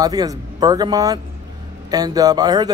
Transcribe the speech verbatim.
I think it's bergamot. And uh, I heard that